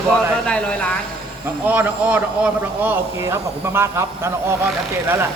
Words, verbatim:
ก็ได้ร้อยล้านน้องอ้อน้องอ้อน้องอ้อครับน้องอ้อโอเคครับขอบคุณมากๆครับน้องอ้อก็ชัดเจนแล้วแหละ